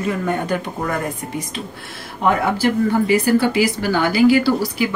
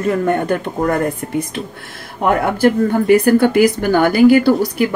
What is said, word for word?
in my other pakora recipes too. और अब जब हम बेसन का पेस्ट बना लेंगे तो उसके